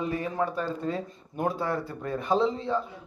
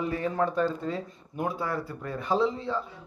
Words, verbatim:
ಏನ್ ಮಾಡ್ತಾ ಇರ್ತೀವಿ, ನೋಡ್ತಾ ಇರ್ತೀವಿ ಪ್ರೇಯರ್. ಹಲ್ಲೆಲೂಯಾ.